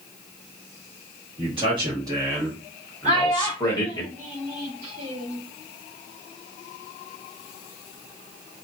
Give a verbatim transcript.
You touch him, Dan, and I'll spread it in.